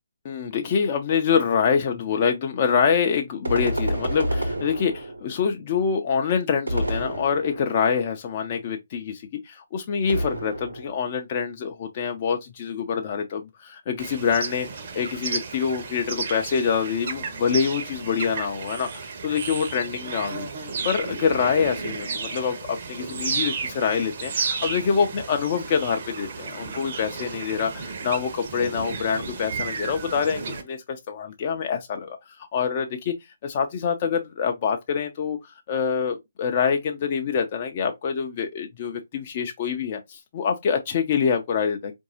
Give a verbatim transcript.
हुँ, देखिए आपने जो राय शब्द बोला एकदम राय एक बढ़िया चीज़ है। मतलब देखिए सो जो ऑनलाइन ट्रेंड्स होते हैं ना और एक राय है सामान्य एक व्यक्ति की किसी की, उसमें यही फ़र्क रहता है। अब देखिए ऑनलाइन ट्रेंड्स होते हैं बहुत सी चीज़ों के ऊपर आधारित। अब अ, किसी ब्रांड ने अ, किसी व्यक्ति को क्रिएटर को पैसे ज़्यादा दिए, वो भले ही वो चीज़ बढ़िया ना हो, है ना? तो देखिए वो ट्रेंडिंग में आ गई। पर अगर राय ऐसी नहीं होती मतलब आप अपने किसी निजी व्यक्ति से राय लेते हैं, अब देखिए वो अपने अनुभव के आधार पे देते हैं। उनको कोई पैसे नहीं दे रहा, ना वो कपड़े, ना वो ब्रांड कोई पैसा नहीं दे रहा। वो बता रहे हैं कि हमने इसका इस्तेमाल किया, हमें ऐसा लगा। और देखिए साथ ही साथ अगर आप बात करें तो अ, राय के अंदर ये भी रहता है ना कि आपका जो व्य जो व्यक्ति विशेष कोई भी है, वो आपके अच्छे के लिए आपको राय देता है।